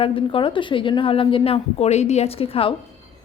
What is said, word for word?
একদিন করো তো, সেই জন্য ভাবলাম যে না করেই দিই আজকে, খাও।